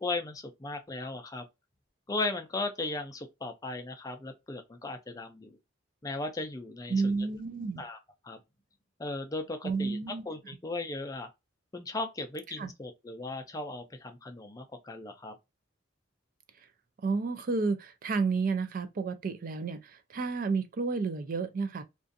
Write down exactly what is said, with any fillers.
กล้วยมันสุกมากแล้วอะครับกล้วยมันก็จะยังสุกต่อไปนะครับและเปลือกมันก็อาจจะดำอยู่แม้ว่าจะอยู่ในอืส่วนเนื้อก็มตามอะครับเอ่อโดยปกอ๋อติถ้าคุณมีกล้วยเยอะอะคุณชอบเก็บไว้กินสค่ะ ดหรือว่าชอบเอาไปทำขนมมากกว่ากันเหรอครับอ๋อคือทางนี้อะนะคะปกติแล้วเนี่ยถ้ามีกล้วยเหลือเยอะเนี่ยค่ะ